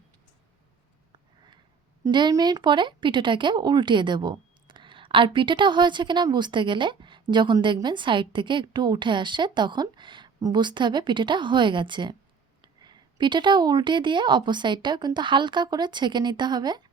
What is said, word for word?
দেড় মিনিট পরে পিঠেটাকে উল্টিয়ে দেব। আর পিঠেটা হয়েছে কিনা বুঝতে গেলে যখন দেখবেন সাইড থেকে একটু উঠে আসে তখন বুঝতে হবে পিঠেটা হয়ে গেছে। পিঠেটা উল্টিয়ে দিয়ে অপর সাইডটাও কিন্তু হালকা করে ছেঁকে নিতে হবে।